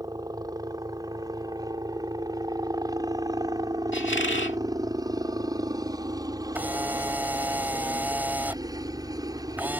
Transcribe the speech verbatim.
(no speech)